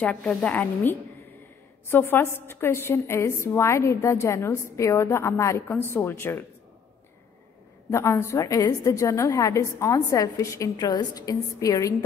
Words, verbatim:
chapter The Enemy. So first question is, why did the general spare the American soldiers? The answer is, the general had his own selfish interest in sparing